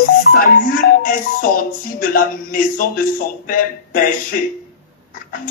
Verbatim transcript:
Saül est sorti de la maison de son père berger.